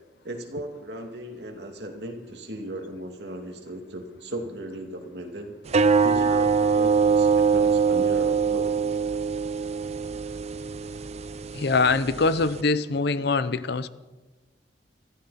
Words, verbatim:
It's both grounding and unsettling to see your emotional history to, so clearly documented. Digital photos becomes a mirror of growth. Yeah, and because of this, moving on becomes